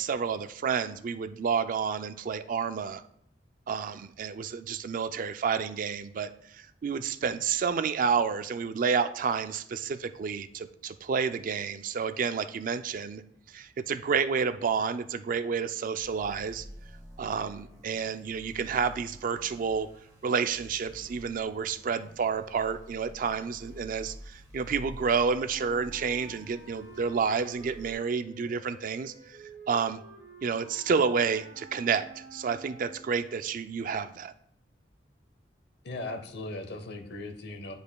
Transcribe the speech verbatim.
several other friends, we would log on and play Arma. Um, and it was just a military fighting game, but we would spend so many hours and we would lay out times specifically to, to play the game. So again, like you mentioned, it's a great way to bond. It's a great way to socialize. Um, and, you know, you can have these virtual relationships, even though we're spread far apart, you know, at times. And, and as, you know, people grow and mature and change and get, you know, their lives and get married and do different things, um, you know, it's still a way to connect. So I think that's great that you, you have that. Yeah, absolutely. I definitely agree with you. You know,